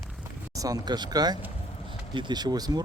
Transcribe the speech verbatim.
Сан Кашкай, дві тисячі восьмий